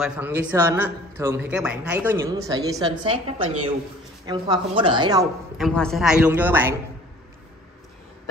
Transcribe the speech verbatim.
Ngoài phần dây sên á, thường thì các bạn thấy có những sợi dây sên xét rất là nhiều. Em Khoa không có để đâu, em Khoa sẽ thay luôn cho các bạn.